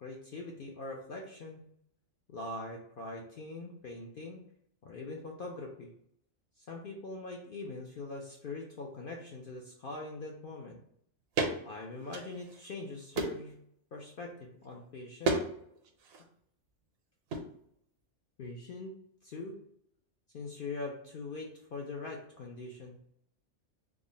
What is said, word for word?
creativity or reflection, like writing, painting, or even photography. Some people might even feel a spiritual connection to the sky in that moment. I imagine it changes your perspective on patience, patient too, since you have to wait for the right condition.